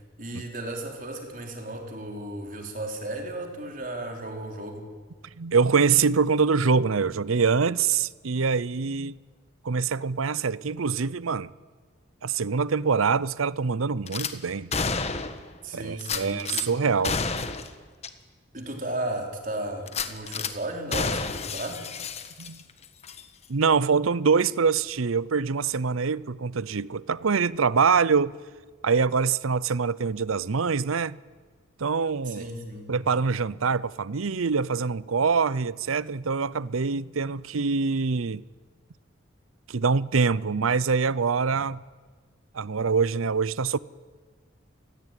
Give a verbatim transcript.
E The Last of Us que tu mencionou, tu viu só a série ou tu já jogou o jogo? Eu conheci por conta do jogo, né? Eu joguei antes e aí comecei a acompanhar a série. Que inclusive, mano, a segunda temporada os caras estão mandando muito bem. Sim, É sim. surreal. E tu tá, tu tá no último episódio, na última temporada? Não, faltam dois pra eu assistir. Eu perdi uma semana aí por conta de tá correria de trabalho. Aí agora esse final de semana tem o Dia das Mães, né? Sim, Então, sim. preparando jantar pra família, fazendo um corre, etcétera. Então eu acabei tendo que que dar um tempo, mas aí agora agora hoje, né? Hoje tá